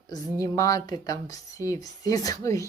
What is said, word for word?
знімати там всі, всі свої